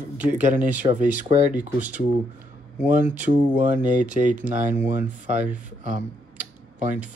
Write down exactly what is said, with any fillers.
get an answer of a squared equals to one two one eight eight nine one five um point